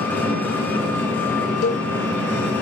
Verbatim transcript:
(no speech)